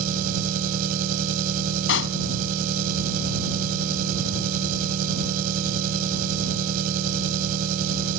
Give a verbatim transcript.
(no speech)